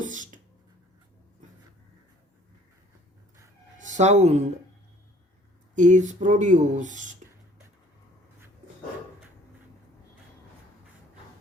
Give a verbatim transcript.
sound is produced